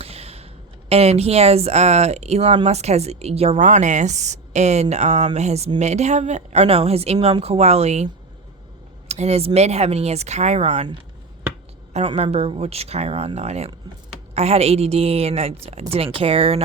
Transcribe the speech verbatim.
And he has, uh, Elon Musk has Uranus in um, his midheaven, or no, his Imam Kawali. In his midheaven, he has Chiron. I don't remember which Chiron, though. I didn't, I had A D D and I didn't care.